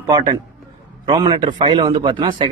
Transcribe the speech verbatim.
important Roman letter ஃபைவ்ல வந்து பாத்தீங்கன்னா